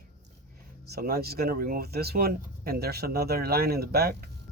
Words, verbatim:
So I'm not just gonna remove this one, and there's another line in the back.